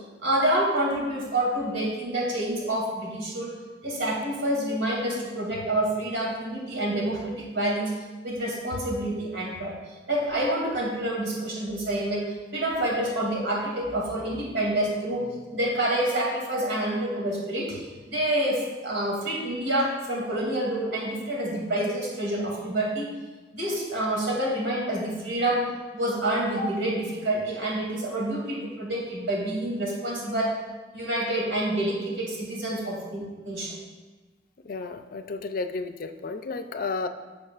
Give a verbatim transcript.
Uh, they all contribute for to breaking the chains of British rule. Their sacrifice remind us to protect our freedom, unity, and democratic values with responsibility and pride. Like I want to conclude our discussion by saying, like freedom fighters are the architect of our independence through their courage, sacrifice, and unbreakable spirit. They uh, freed India from colonial rule and gifted us the priceless treasure of liberty. This uh, struggle reminds us the freedom was earned with the great difficulty, and it is our duty to protect it by being responsible, united, and dedicated citizens of the nation. Yeah, I totally agree with your point. Like, uh,